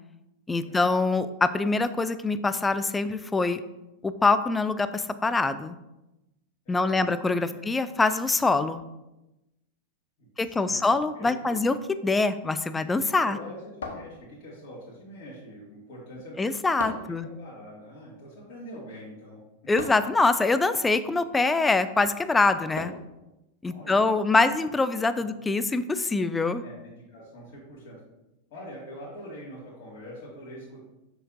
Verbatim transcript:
Então, a primeira coisa que me passaram sempre foi: "O palco não é lugar para estar parado. Não lembra a coreografia? Faz o solo". Que que é o solo? Vai fazer o que der, mas você vai dançar. Exato. Exato. Nossa, eu dancei com o meu pé quase quebrado, né. Então, mais improvisada do que isso, impossível.